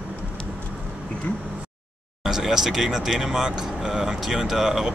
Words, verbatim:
Mhm. Also erster Gegner Dänemark, äh, amtierender Europa